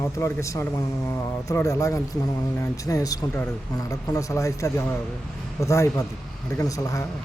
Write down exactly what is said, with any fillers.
అవతలవాడికి ఇస్తున్నాడు, మనం అవతలవాడు ఎలాగ మనం మనల్ని అంచనా వేసుకుంటాడు, మనం అడగకుండా సలహా ఇస్తే అది వృధా అయిపోద్ది. అడిగిన సలహా